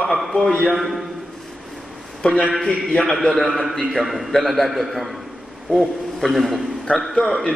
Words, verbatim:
Apa yang penyakit yang ada dalam hati kamu, dalam dada kamu, oh penyembuh. Kata